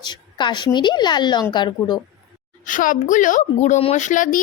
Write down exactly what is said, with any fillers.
কাশ্মীরি লাল লঙ্কার গুঁড়ো। সবগুলো গুঁড়ো মশলা দিয়ে